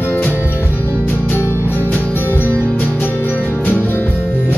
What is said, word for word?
(no speech)